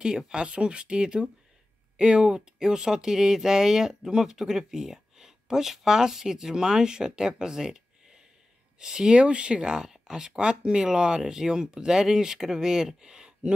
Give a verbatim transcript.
faço um vestido, eu, eu só tirei a ideia de uma fotografia. Depois faço e desmancho até fazer. Se eu chegar às quatro mil horas e eu me puderem inscrever no